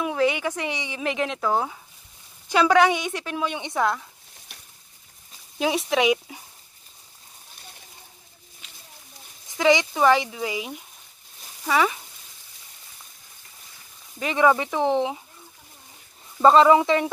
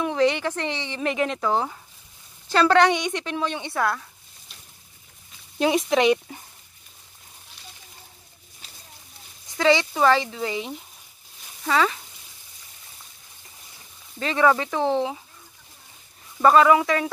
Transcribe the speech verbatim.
way kasi may ganito. Siyempre ang iisipin mo yung isa, yung straight. Straight wide way. Ha? Be, grabe to. Baka wrong turn